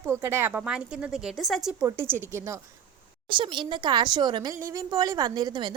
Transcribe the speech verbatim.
പൂക്കടെ അപമാനിക്കുന്നത് കേട്ട് സച്ചി പൊട്ടിച്ചിരിക്കുന്നു. ശേഷം ഇന്ന് കാർ ഷോറൂമിൽ നിവിൻ പോളി വന്നിരുന്നുവെന്നും